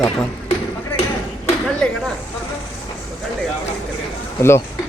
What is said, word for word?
आपण हॅलो